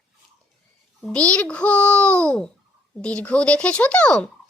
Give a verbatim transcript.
দীর্ঘ, দীর্ঘ দেখেছো তো?